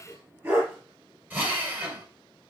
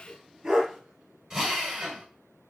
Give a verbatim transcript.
(no speech)